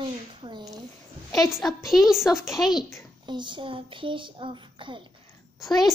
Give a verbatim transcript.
Please. It's a piece of cake. It's a piece of cake. Please